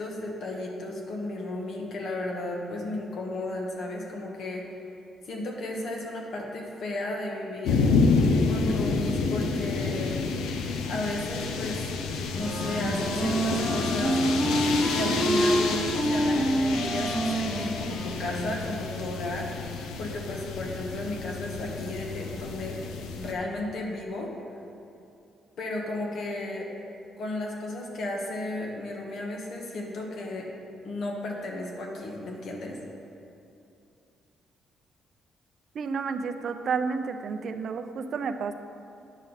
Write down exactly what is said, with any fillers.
Los detallitos con mi roomie que la verdad pues me incomodan, ¿sabes? Como que siento que esa es una parte fea de vivir con roomies porque a veces pues no sé, hacen ciertas cosas y al final ya la energía se siente como tu casa, como tu hogar, porque pues por ejemplo en mi caso es aquí de que- donde realmente vivo, pero como que con las cosas que hace mi roomie a veces siento que no pertenezco aquí, ¿me entiendes? Sí, no manches, totalmente te entiendo. Justo me pasó